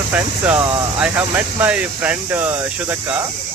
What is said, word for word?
Friends, uh, I have met my friend uh, Shudaka.